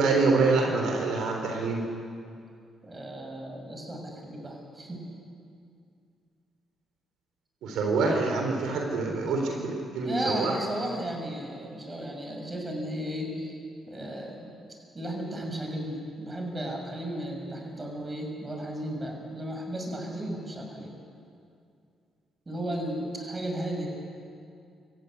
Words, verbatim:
أي أغنية لأحمد لعبد الحليم؟ آه اسمع تكريم بقى. وسواح يا عم، في حد ما يقولش كلمة لا سواح؟ سواح يعني مش يعني شايفه ان هي ايه، آه، اللحن بتاعها مش عاجبني. بحب عبد الحليم اللحن بتاعه اللي هو ايه، اللي هو الحزين بقى. لما احب اسمع حزين بخش عبد الحليم، اللي هو الحاجه الهاديه.